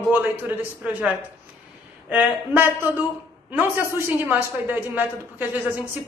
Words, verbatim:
boa leitura desse projeto. É, método, não se assustem demais com a ideia de método, porque às vezes a gente se